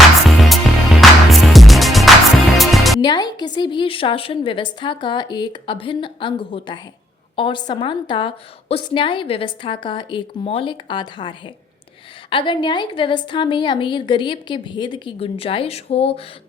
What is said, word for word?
न्याय किसी भी शासन व्यवस्था का एक अभिन्न अंग होता है और समानता उस न्याय व्यवस्था का एक मौलिक आधार है। अगर न्यायिक व्यवस्था में अमीर गरीब के भेद की गुंजाइश हो